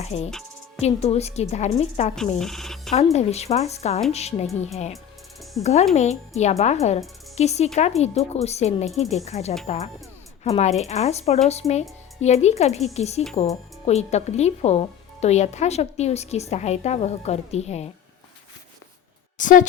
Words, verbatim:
है, किंतु उसकी धार्मिक ताक में अंधविश्वास का अंश नहीं है। घर में या बाहर किसी का भी दुख उससे नहीं देखा जाता। हमारे आस पड़ोस में यदि कभी किसी को कोई तकलीफ हो तो यथाशक्ति उसकी सहायता वह करती है। सच